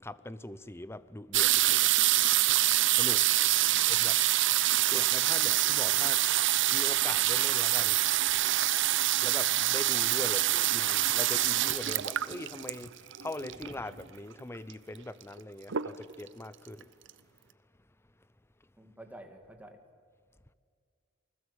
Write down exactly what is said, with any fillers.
ขับกันสู่สีแบบดุเดือดสนุกเป็นแบบตัวในท่าแบบที่บอกถ้ามีโอกาสได้เล่นแล้วกันแล้วแบบได้ดูด้วยเลยอินเราจะอินยิ่งกว่าเดิมแบบเอ้ยทำไมเข้าเลสซิ่งไลน์แบบนี้ทำไมดีเฟนส์แบบนั้นอะไรเงี้ยเราจะเก็ตมากขึ้นเข้าใจเข้าใจ